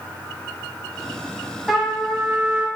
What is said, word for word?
(no speech)